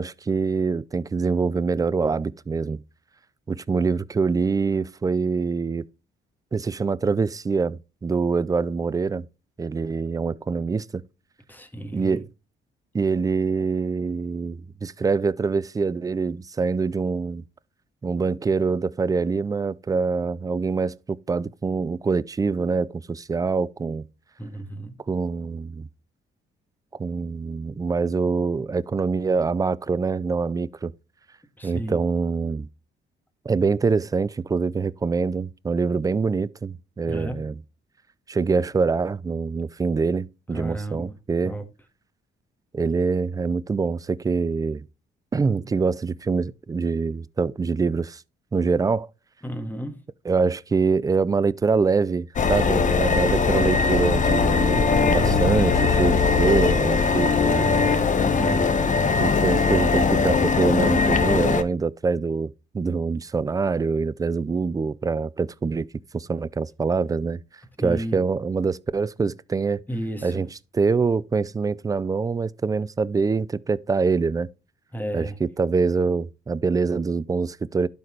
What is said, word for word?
Acho que tem que desenvolver melhor o hábito mesmo. O último livro que eu li foi. Ele se chama Travessia, do Eduardo Moreira. Ele é um economista Sim. e, e ele descreve a travessia dele saindo de um, um banqueiro da Faria Lima para alguém mais preocupado com o coletivo, né? Com o social, com, Uhum. com, com mais o, a economia, a macro, né? Não a micro. Sim. Então. É bem interessante, inclusive recomendo. É um livro bem bonito. É. É, cheguei a chorar no, no fim dele, de emoção, Caramba. porque Top. ele é muito bom. Você que, que gosta de filmes, de, de livros no geral, Uhum. eu acho que é uma leitura leve, sabe? Não é aquela leitura maçante, cheia de coisa, que as coisas tem que ficar procurando, ou indo atrás do, do dicionário, indo atrás do Google para para descobrir o que que funciona naquelas palavras, né? Que eu acho que é Sim. uma uma das piores coisas que tem é a Isso. gente ter o conhecimento na mão, mas também não saber interpretar ele, né? Acho É. que talvez o- a beleza dos bons escritores